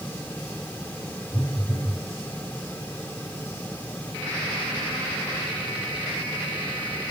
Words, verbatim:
(no speech)